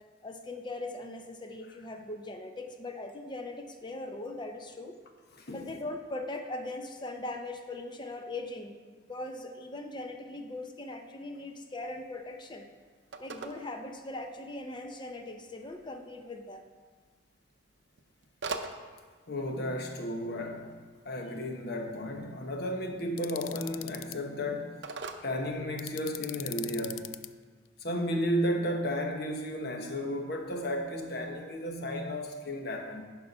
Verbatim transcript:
uh, skincare is unnecessary if you have good genetics, but I think genetics play a role, that is true. But they don't protect against sun damage, pollution, or aging, because even genetically good skin actually needs care and protection. Like good habits will actually enhance genetics, they don't compete with them. Oh, that's true. I, I agree in that point. Another myth people often accept that tanning makes your skin healthier. Some believe that the tan gives you natural glow, but the fact is tanning is a sign of skin damage.